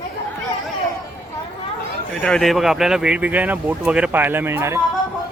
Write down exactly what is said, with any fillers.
मित्रांनो हे बघा आपल्याला वेगवेगळ्या ना बोट वगैरे पाहायला मिळणार आहे.